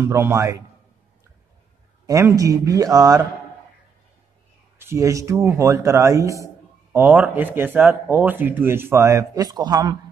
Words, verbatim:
bromide. M G B R C H to whole थराइस और इसके साथ O C to H five, इसको हम